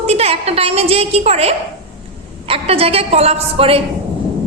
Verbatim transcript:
শক্তিটা একটা টাইমে যে কি করে, একটা জায়গায় কলাপস করে।